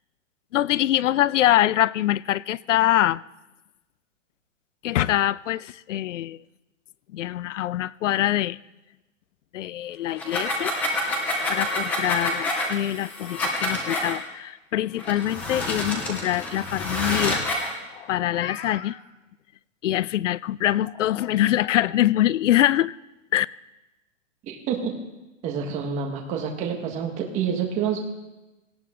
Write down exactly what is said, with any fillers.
Nos dirigimos hacia el Rappi Mercar que está, que está pues eh, ya a una, a una cuadra de, de la iglesia para comprar eh, las cositas que nos faltaban. Principalmente íbamos a comprar la carne molida para la lasaña y al final compramos todo menos la carne molida. Esas son nada más cosas que le pasan a usted. Y eso que iban